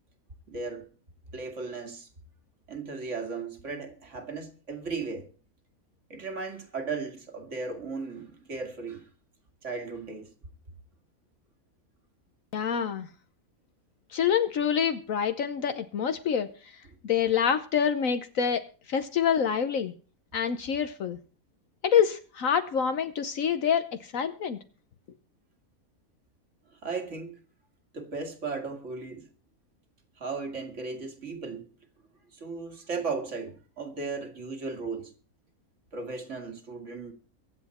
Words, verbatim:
Their playfulness, enthusiasm spread happiness everywhere. It reminds adults of their own carefree childhood days. Yeah, children truly brighten the atmosphere. Their laughter makes the festival lively and cheerful. It is heartwarming to see their excitement. I think the best part of Holi is how it encourages people to step outside of their usual roles. Professional, student,